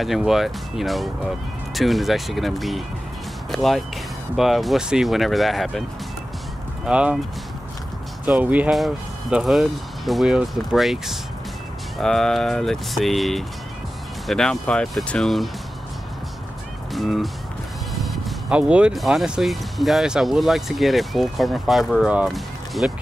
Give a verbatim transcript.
Imagine what, you know, a tune is actually going to be like, but we'll see whenever that happens. Um, so we have the hood, the wheels, the brakes, uh, let's see, the downpipe, the tune. Mm. I would, honestly, guys, I would like to get a full carbon fiber um, lip